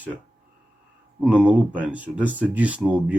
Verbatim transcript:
на малу пенсію. Десь це дійсно об'єктивно.